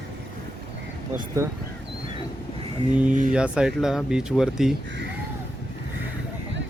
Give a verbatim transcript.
मस्त. आणि या साईडला बीचवरती